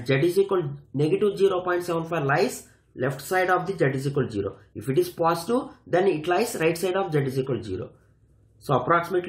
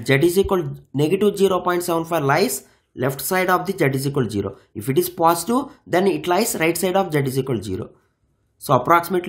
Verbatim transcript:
z is equal to negative zero point seven five lies left side of the z is equal to zero. If it is positive, then it lies right side of z is equal to zero. So approximately